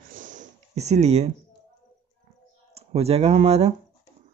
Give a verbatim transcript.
इसीलिए हो जाएगा हमारा